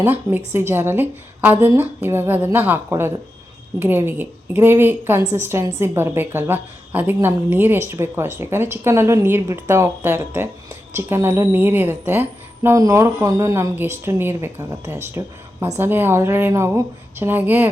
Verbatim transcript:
ಅಲ್ಲ ಮಿಕ್ಸಿ ಜಾರಲ್ಲಿ ಅದನ್ನು ಇವಾಗ ಅದನ್ನು ಹಾಕ್ಕೊಳ್ಳೋದು ಗ್ರೇವಿಗೆ. ಗ್ರೇವಿ ಕನ್ಸಿಸ್ಟೆನ್ಸಿ ಬರಬೇಕಲ್ವ, ಅದಕ್ಕೆ ನಮ್ಗೆ ನೀರು ಎಷ್ಟು ಬೇಕೋ ಅಷ್ಟೇ. ಯಾಕಂದರೆ ಚಿಕನಲ್ಲೂ ನೀರು ಬಿಡ್ತಾ ಹೋಗ್ತಾ ಇರುತ್ತೆ, ಚಿಕನಲ್ಲೂ ನೀರಿರುತ್ತೆ. ನಾವು ನೋಡಿಕೊಂಡು ನಮ್ಗೆ ಎಷ್ಟು ನೀರು ಬೇಕಾಗುತ್ತೆ ಅಷ್ಟು. ಮಸಾಲೆ ಆಲ್ರೆಡಿ ನಾವು ಚೆನ್ನಾಗೇ